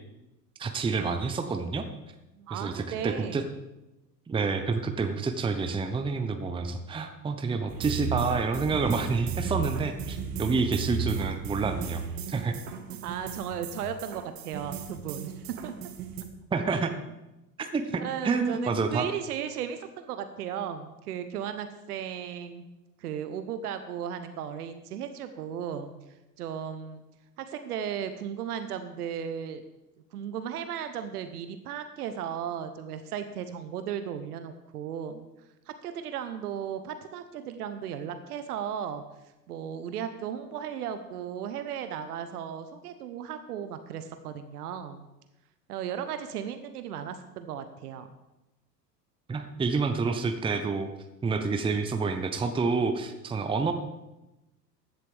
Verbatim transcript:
같이 일을 많이 했었거든요. 그래서 아, 이제 그때 국제, 네. 네, 그래서 그때 국제처에 계시는 선생님들 보면서 어, 되게 멋지시다 이런 생각을 많이 했었는데 여기 계실 줄은 몰랐네요. 아, 저, 저였던 것 같아요, 그분. 아, 저는 맞아요. 그 일이 다, 제일 재밌었던 것 같아요. 그 교환학생 그 오고 가고 하는 거 어레인지 해주고 좀 학생들 궁금한 점들, 궁금할 만한 점들 미리 파악해서 좀 웹사이트에 정보들도 올려놓고 학교들이랑도 파트너 학교들이랑도 연락해서 뭐 우리 학교 홍보하려고 해외에 나가서 소개도 하고 막 그랬었거든요. 어, 여러 가지 재미있는 일이 많았었던 것 같아요. 얘기만 들었을 때도 뭔가 되게 재밌어 보이는데 저도 저는 언어